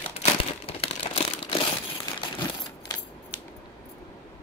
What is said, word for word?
(no speech)